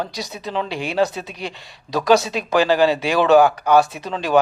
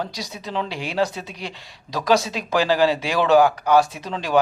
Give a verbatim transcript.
మంచి స్థితి నుండి హీన స్థితికి దుఃఖ స్థితికి పోయినా కానీ దేవుడు ఆ స్థితి నుండి